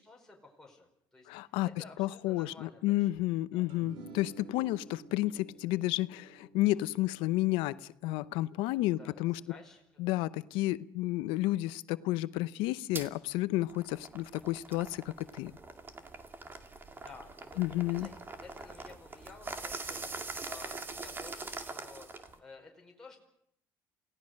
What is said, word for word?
Ситуация похожа. То есть А, то есть это абсолютно похож, да. нормально даже. Мгм, мгм. То есть ты понял, что в принципе тебе даже нету смысла менять, а, компанию, Да, потому что, заказчика. да, такие, м, люди с такой же профессией абсолютно находятся в с в такой ситуации, как и ты. Да, и вот именно Мгм. и это на меня повлияло, то, что, а, я понял, что, э, это не то, чт